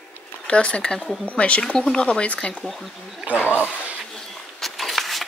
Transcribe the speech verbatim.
Da ist dann kein Kuchen. Guck mal, hier steht Kuchen drauf, aber hier ist kein Kuchen. Doch.